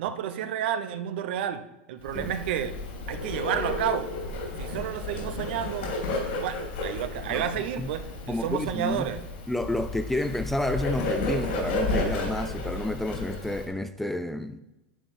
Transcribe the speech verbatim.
No, pero sí es real, en el mundo real. El problema es que hay que llevarlo a cabo. Si solo lo seguimos soñando, bueno, ahí va, ahí va a seguir, pues. Como somos soñadores. Lo, los que quieren pensar a veces nos rendimos para no pelear más y para no meternos en este, en este,